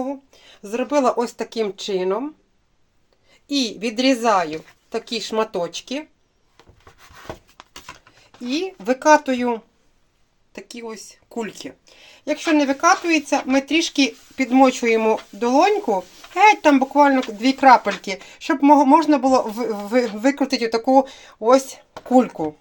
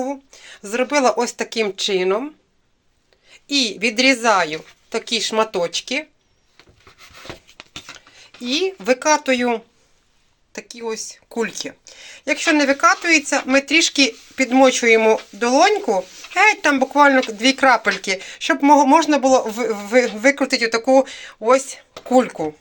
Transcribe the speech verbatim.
Зробила ось таким чином. І відрізаю такі шматочки. І викатую такі ось кульки. Якщо не викатується, ми трішки підмочуємо долоньку, геть там буквально дві крапельки, щоб можна було викрутити таку ось кульку.